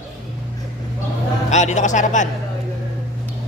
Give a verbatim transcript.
Ah, dito ka sa harapan.